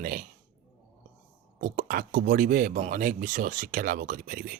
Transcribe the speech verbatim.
ଆଗକୁ ବଢ଼ିବେ ଏବଂ ଅନେକ ବିଷୟ ଶିକ୍ଷା ଲାଭ କରିପାରିବେ।